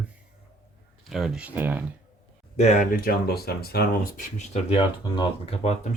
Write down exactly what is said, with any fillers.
Öyle işte yani. Değerli can dostlarım, sarmamız pişmiştir diye artık onun altını kapattım.